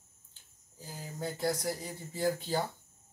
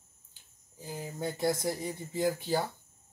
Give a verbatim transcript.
ए, मैं कैसे ये रिपेयर किया।